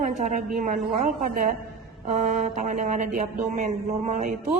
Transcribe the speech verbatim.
dengan cara bimanual pada uh, tangan yang ada di abdomen. Normal itu